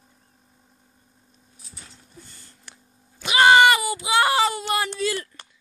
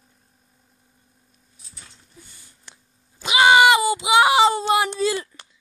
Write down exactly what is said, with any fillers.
Bravo, bravo, Mann, wir